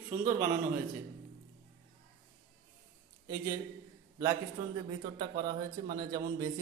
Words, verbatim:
সুন্দর বানানো হয়েছে। এই যে ব্ল্যাক স্টোন দিয়ে ভিতরটা করা হয়েছে, মানে যেমন বেসিক